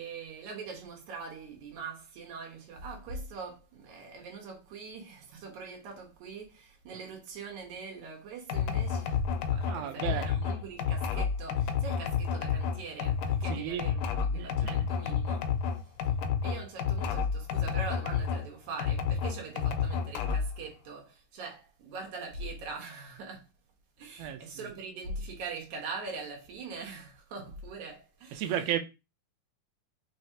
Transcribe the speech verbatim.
e la guida ci mostrava dei, dei massi enormi, diceva ah questo è venuto qui, è stato proiettato qui nell'eruzione del, questo invece ah, era proprio il caschetto, sai il caschetto da cantiere, perché sì, devi avere un equipaggiamento minimo. E io a un certo punto ho detto scusa però la domanda te la devo fare, perché ci avete fatto mettere il caschetto? Cioè guarda la pietra, eh, è sì. solo per identificare il cadavere alla fine? Oppure... Eh sì, perché